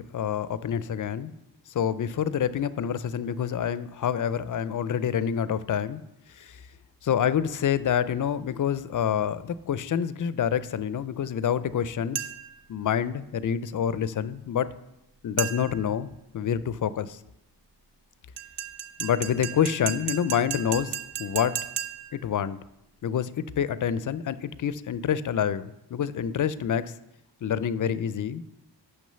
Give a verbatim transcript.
uh, opinions again. So before the wrapping up conversation, because I am, however, I am already running out of time. So I would say that you know because uh, the questions give direction. You know because without a questions, mind reads or listen, but does not know where to focus. But with a question, you know, mind knows what it want because it pay attention and it keeps interest alive because interest makes learning very easy.